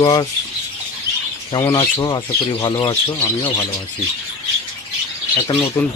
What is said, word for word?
বস কেমন আছো? আশা করি ভালো আছো, আমিও ভালো আছি। একটা নতুন